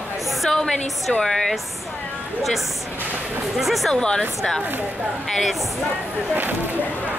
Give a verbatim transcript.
So many stores. Just, this is a lot of stuff. And it's